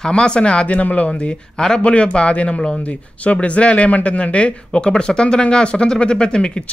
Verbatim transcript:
Hamas అనే ఆధీనంలో ఉంది, అరబ్బుల యొక్క ఆధీనంలో ఉంది. సో ఇప్పుడు ఇజ్రాయెల్ ఏమంటుందంటే, ఒకప్పుడు స్వతంత్రంగా స్వతంత్ర ప్రతిపత్తి మీకు